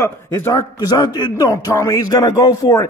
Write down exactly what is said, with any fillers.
Is that, is that, no, Tommy, he's gonna go for it.